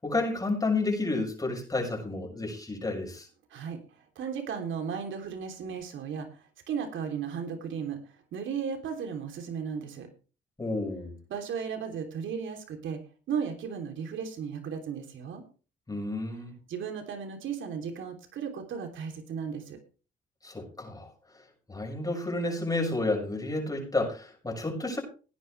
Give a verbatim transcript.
他に簡単にできるストレス対策もぜひ知りたいです。はい。短時間のマインドフルネス瞑想や好きな香りのハンドクリーム、塗り絵やパズルもおすすめなんです。おお。場所を選ばず取り入れやすくて、脳や気分のリフレッシュに役立つんですよ。うーん、自分のための小さな時間を作ることが大切なんです。そっか。マインドフルネス瞑想や塗り絵といった、まあ、ちょっとした